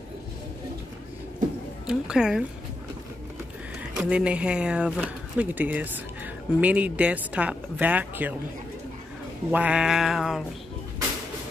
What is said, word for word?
Okay. And then they have, look at this, mini desktop vacuum. Wow.